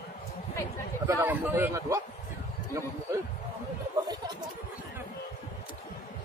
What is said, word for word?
Ada nama buku yang kedua? Yang buku